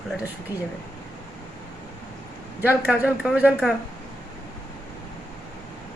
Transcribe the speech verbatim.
গলাটা শুকিয়ে যাবে। জল খাও, জল খাও, জল খাও।